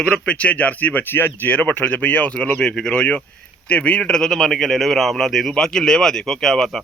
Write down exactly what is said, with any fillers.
ਉਧਰ ਪਿੱਛੇ ਜਰਸੀ ਬੱਚੀ ਆ ਜੇਰ ਬੱਠਲ 'ਚ ਪਈ ਆ, ਉਸ ਗੱਲੋਂ ਬੇਫਿਕਰ ਹੋ ਜਾਓ। ਤੇ ਵੀਹ ਲੀਟਰ ਦੁੱਧ ਮੰਨ ਕੇ ਲੈ ਲਓ, ਆਰਾਮ ਨਾਲ ਦੇ ਦੂ। ਬਾਕੀ ਲੇਵਾ ਦੇਖੋ ਕਿਆ ਬਾਤ ਆ,